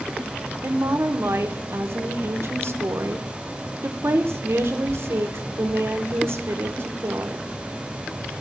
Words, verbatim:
In modern life, as in the ancient story, the place usually seeks the man who is fitted to fill it.